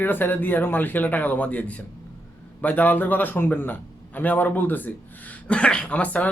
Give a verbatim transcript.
এটা ছেড়ে দিয়ে এখন মালয়েশিয়ালে টাকা জমা দিয়ে দিচ্ছেন। ভাই দালালদের কথা শুনবেন না, আমি আবার বলতেছি আমার চ্যানেল